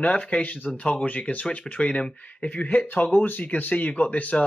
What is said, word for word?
notifications and toggles, you can switch between them. If you hit toggles, you can see you've got this uh,